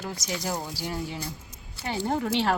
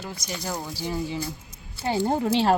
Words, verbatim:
છે જવો ઝીણું ઝીણું કાંઈ નવરું નહીં.